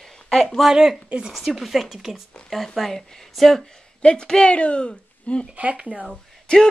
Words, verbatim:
Uh, water is super effective against uh, fire. So let's battle. Heck no. Two